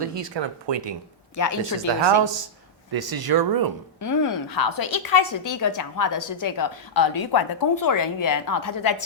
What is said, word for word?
He's kind of pointing. Yeah, introducing. This is the house. This is your room. 嗯，好，所以一开始第一个讲话的是这个呃旅馆的工作人员啊，他就在